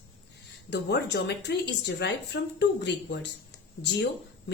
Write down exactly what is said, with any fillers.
The word geometry is derived from two Greek words, geo,